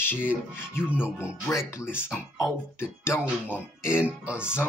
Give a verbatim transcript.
shit. You know I'm reckless. I'm off the dome. I'm in a zone.